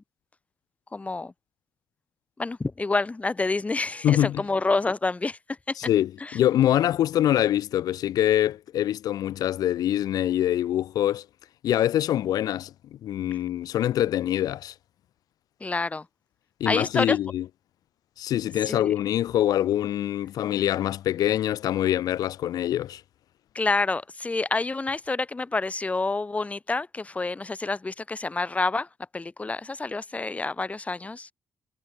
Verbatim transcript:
como, bueno, igual las de Disney son como rosas también. Sí, yo Moana justo no la he visto, pero sí que he visto muchas de Disney y de dibujos y a veces son buenas, mm, son entretenidas. Claro. Y Hay más historias, po- si, sí, si tienes sí, algún hijo o algún familiar más pequeño, está muy bien verlas con ellos. claro, sí, hay una historia que me pareció bonita, que fue, no sé si la has visto, que se llama Raba, la película. Esa salió hace ya varios años.